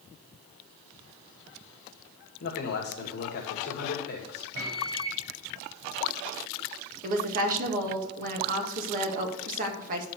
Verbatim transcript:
Nothing less than to look at the two hundred pigs. It was the fashion of old, when an ox was led out for sacrifice